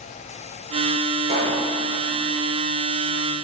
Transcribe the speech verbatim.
(no speech)